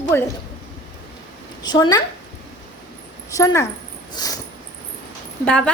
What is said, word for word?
বলে দেবো। সোনা সোনা বাবা